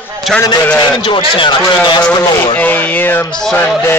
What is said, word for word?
Turning eighteen in Georgetown. twelve oh eight a m Sunday.